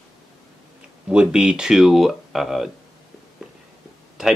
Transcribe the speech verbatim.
would be to uh,